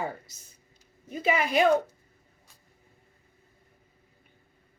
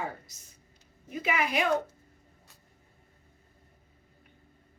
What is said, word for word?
You got help.